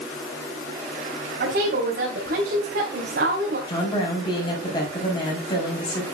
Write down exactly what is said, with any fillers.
Our table was out, but Quentin's cut was solid. John Brown being at the beck of a man filling the